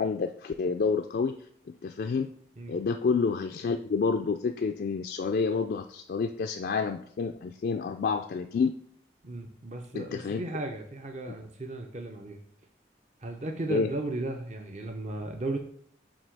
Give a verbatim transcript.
عندك دوري قوي، انت فاهم. مم. ده كله هيخلي برضه فكره ان السعوديه برضه هتستضيف كاس العالم ألفين وأربعة وثلاثين. مم. بس انت بس في فاهم حاجة في حاجة نسينا نتكلم عليها. هل ده كده ايه؟ الدوري ده يعني لما دوري